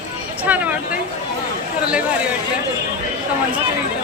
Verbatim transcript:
छान वाटतंय, खरं लय भारी वाटलं.